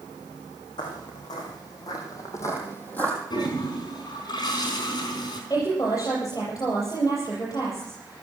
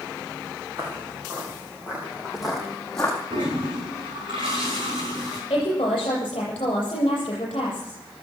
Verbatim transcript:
A pupil that sharp as Capitola soon mastered her tasks.